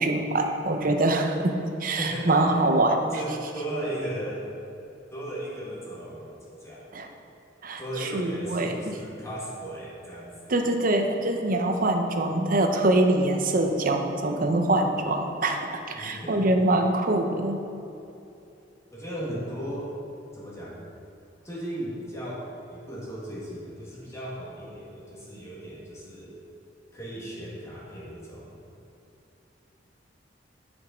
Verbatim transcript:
去玩，我觉得蛮好玩的。多多了一个多了一个那种怎么讲，多了一种趣味。元素是 cosplay 这样子。对对对，就是你要换装，它有推理啊、社交，怎么可能是换装？我觉得蛮酷的。我觉得很多怎么讲，最近比较也不能说最近啊，就是比较红一点的，就是有一点就是可以选卡片这种。